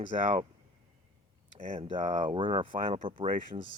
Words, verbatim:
out, and uh, we're in our final preparations